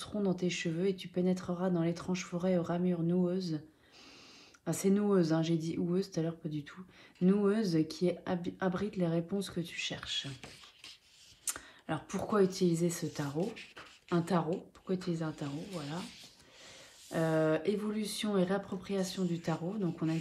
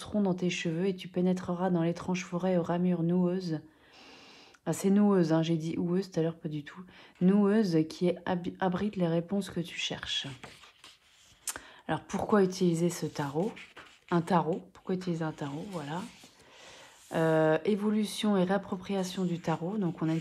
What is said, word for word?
tronc dans tes cheveux et tu pénétreras dans l'étrange forêt aux ramures noueuses. Ah, c'est noueuse, hein, j'ai dit houeuse tout à l'heure, pas du tout. Noueuse qui abrite les réponses que tu cherches. Alors, pourquoi utiliser ce tarot? Un tarot. Pourquoi utiliser un tarot? Voilà. Euh, évolution et réappropriation du tarot. Donc, on a une